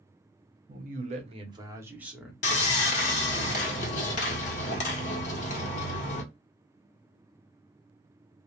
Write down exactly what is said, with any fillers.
Won't you let me advise you, sir?